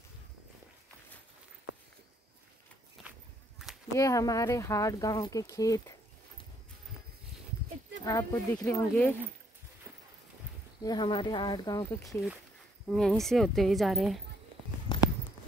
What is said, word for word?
ये हमारे हाट गांव के खेत आपको दिख रहे होंगे। ये हमारे हाट गांव के खेत, हम यहीं से होते हुए जा रहे हैं।